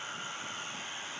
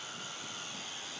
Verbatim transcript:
(no speech)